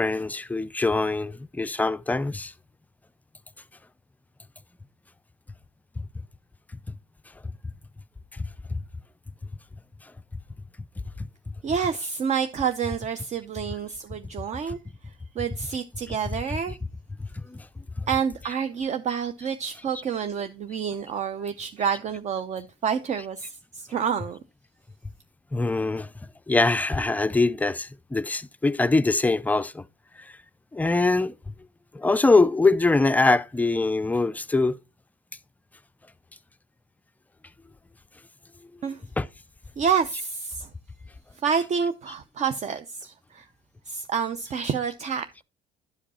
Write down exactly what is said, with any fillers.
Friends who join you sometimes. Yes, my cousins or siblings would join, would sit together and argue about which Pokemon would win or which Dragon Ball would fighter was strong. Mm, yeah, I did that. that is, wait, I did the same also. And also with your act the moves too. Yes, fighting p- poses, s- um, special attack,